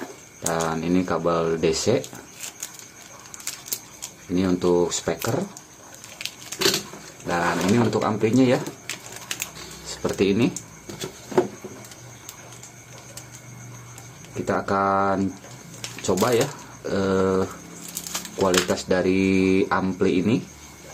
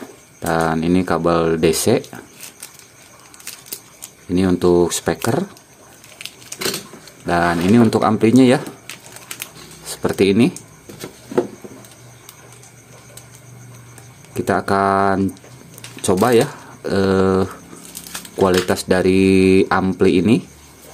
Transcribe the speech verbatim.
Dan ini kabel D C. Ini untuk speaker. Dan ini untuk amplinya ya. Seperti ini. Kita akan coba ya eh, kualitas dari ampli ini.